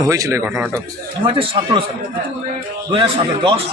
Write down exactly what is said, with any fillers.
হয়েছিল এই ঘটনাটা? দু হাজার সতেরো সালে দু হাজার সতেরো দশ